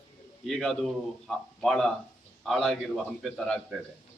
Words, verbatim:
ಈಗ ಅದು ಭಾಳ ಹಾಳಾಗಿರುವ ಹಂಪೆ ಥರ ಆಗ್ತಾ ಇದೆ.